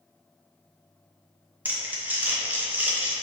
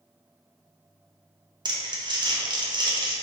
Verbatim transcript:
(no speech)